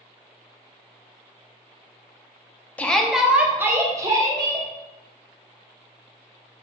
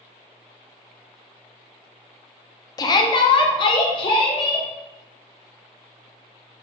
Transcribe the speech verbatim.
ten dollars? Are you kidding me?